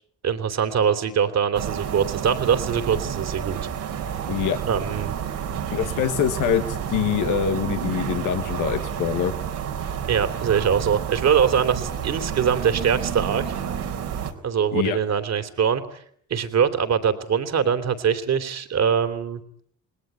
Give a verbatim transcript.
interessanter, aber es liegt auch daran, dass sie so kurz ist. Dafür, dass sie so kurz ist, ist sie gut. Ja. Ähm, Und das Beste ist halt die, äh, wo die, die den Dungeon da exploren, ne? Ja, sehe ich auch so. Ich würde auch sagen, das ist insgesamt der stärkste Arc. Also, wo ja. die den Dungeon exploren. Ich würde aber darunter dann tatsächlich ähm,